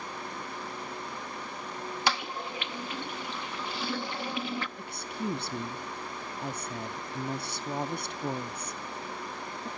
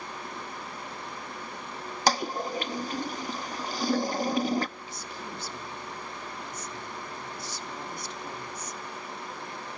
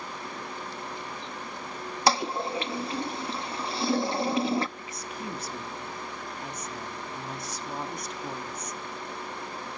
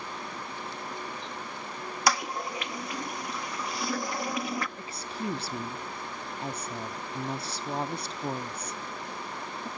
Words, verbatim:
"Excuse me," I said in my suavest voice.